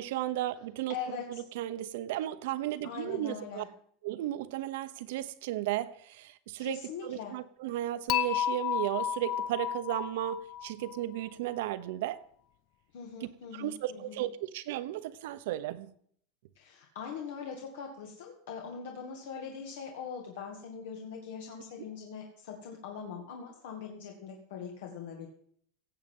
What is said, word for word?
Şu anda bütün o sorumluluk Evet. kendisinde ama tahmin edebiliyor Aynen muyum nasıl öyle. olur? Muhtemelen stres içinde, sürekli Kesinlikle. çalışmaktan hayatını yaşayamıyor, sürekli para kazanma, şirketini büyütme derdinde Hı hı. gibi Hı bir durumu hı. söz Hı konusu hı. olduğunu düşünüyorum ama tabii sen söyle. Aynen öyle, çok haklısın. Eee, onun da bana söylediği şey o oldu. "Ben senin gözündeki yaşam Hı hı. sevincini satın alamam ama sen benim cebimdeki parayı kazanabilirsin."